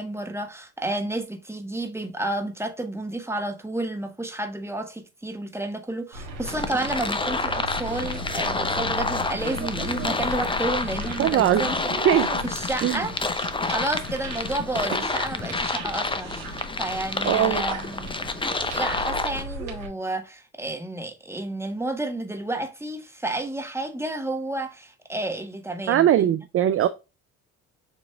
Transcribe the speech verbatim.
برّه، آآ الناس بتيجي بيبقى مترتب ونضيف على طول، ما فيهوش حد بيقعد فيه كتير والكلام ده كلّه، خصوصًا كمان لمّا بيكون في أطفال، آآ الأطفال بجد بيبقى لازم يبقى ليهم مكان لوحدهم، لإن هُم لو طبعًا. اتزنقوا في الشقة خلاص كده الموضوع باظ، الشقة ما بقتش شقة أصلًا. فيعني آه. آمم، لأ حاسة يعني إنه إن إن الmodern دلوقتي في أي حاجة هو آآ اللي تمام. عملي، يعني آه